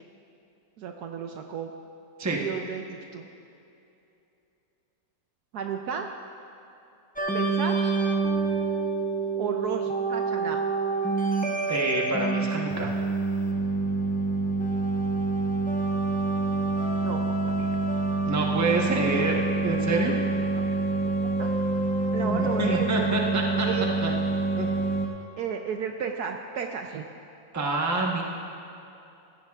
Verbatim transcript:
O sea, cuando lo sacó Dios Sí. de Egipto. Hanukkah, Pesach o Rosh Hashanah. Eh, para mí es Hanukkah. No, amiga. No puede ser. ¿En serio? No, no es. Eh, es el Pesach, Pesach. Ah, mi